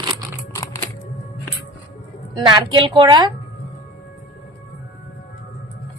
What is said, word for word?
নারকেল কোড়া,